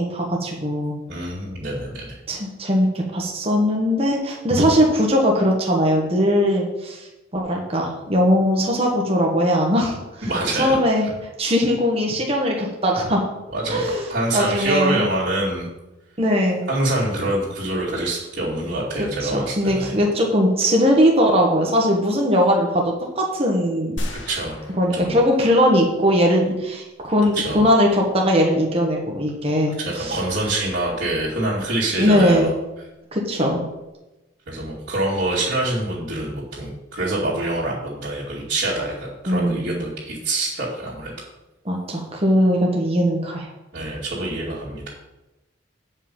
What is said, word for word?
봐 가지고 음 네네네네. 재 재밌게 봤었는데 근데 사실 구조가 그렇잖아요. 늘 뭐랄까 영웅 서사 구조라고 해야 하나? 맞아요. 처음에 주인공이 시련을 겪다가 맞아요. 항상 히어로 나중에 영화는 네. 항상 그런 구조를 가질 수밖에 없는 것 같아요, 제가 그쵸. 봤을 근데 때는. 그게 쪼끔 질리더라고요. 사실 무슨 영화를 봐도 똑같은 그쵸. 그러니까 좀 결국 빌런이 있고 얘를 고 그쵸. 고난을 겪다가 얘를 이겨내고 이게 그쵸. 약간 권선징악의 흔한 클리셰잖아요. 네. 그쵸. 그래서 뭐 그런 거 싫어하시는 분들은 보통 그래서 마블 영화를 안 본다, 약간 유치하다, 약간 그런 음. 의견도 있으시더라고요, 아무래도. 맞죠. 그 의견도 이해는 가요. 네, 저도 이해가 갑니다.